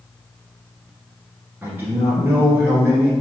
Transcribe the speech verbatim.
I do not know how many